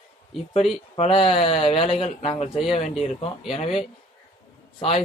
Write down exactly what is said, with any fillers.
இப்படி பல வேலைகள் நாங்கள் செய்ய வேண்டியிருக்கும். எனவே சாய்